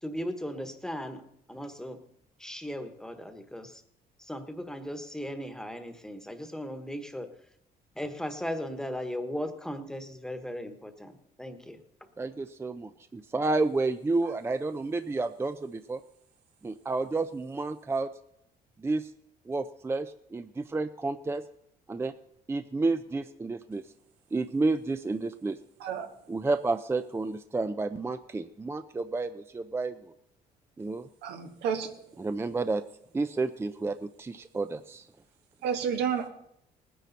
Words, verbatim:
to be able to understand and also share with others, because some people can just say anyhow, anything. So I just want to make sure, emphasize on that, that your word context is very, very important. Thank you. Thank you so much. If I were you, and I don't know, maybe you have done so before, I'll just mark out this word flesh in different contexts, and then it means this in this place. It means this in this place. We help ourselves to understand by marking. Mark your Bible. It's your Bible. You know? Um, Pastor, remember that these same things we have to teach others. Pastor John,